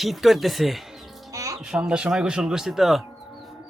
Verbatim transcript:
শীত করতেছে, সন্ধ্যার সময় গোসল করছি তো